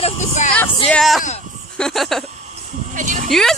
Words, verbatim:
Of the grass. Yeah. You guys